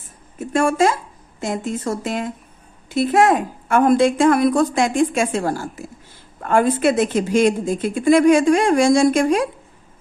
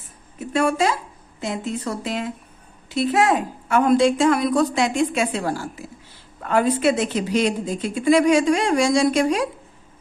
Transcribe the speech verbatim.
कितने होते हैं? तैंतीस होते हैं। ठीक है, अब हम देखते हैं हम इनको तैंतीस कैसे बनाते हैं। अब इसके देखिए भेद, देखिए कितने भेद हुए व्यंजन के भेद?